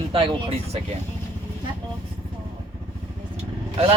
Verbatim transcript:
जनता को खरीद सकें।